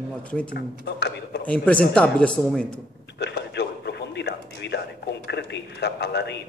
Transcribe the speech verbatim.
altrimenti ho capito, però è impresentabile questo momento. Per fare gioco in profondità devi dare concretezza alla rete.